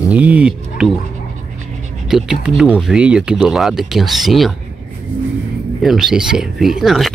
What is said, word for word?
bonito. Tem o tipo de um veio aqui do lado, aqui assim, ó. Eu não sei se é veio. Não, acho que